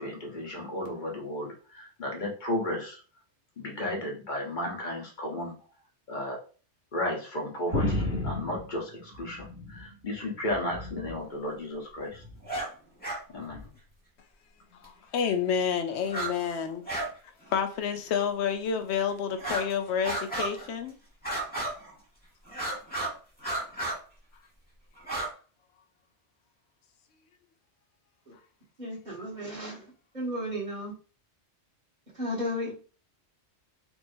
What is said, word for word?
for intervention all over the world, that let progress be guided by mankind's common uh, rise from poverty and not just exclusion. This we pray and ask in the name of the Lord Jesus Christ. Amen. Amen. Amen. Prophetess Silva, are you available to pray over education? Yes, I'm available. Good morning, all. Father, we